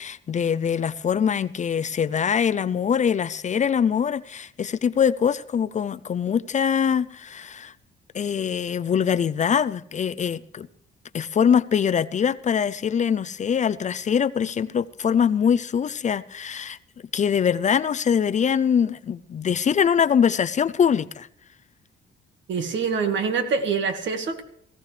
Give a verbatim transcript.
de, de la forma en que se da el amor, el hacer el amor, ese tipo de cosas como con, con mucha eh, vulgaridad, eh, eh, c- formas peyorativas para decirle, no sé, al trasero, por ejemplo, formas muy sucias que de verdad no se deberían decir en una conversación pública. Y sí, no, imagínate, y el acceso